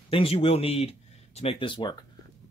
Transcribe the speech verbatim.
Things you will need to make this work.